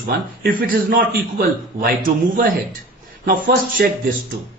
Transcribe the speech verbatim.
one. If it is not equal, why to move ahead? Now first check this two.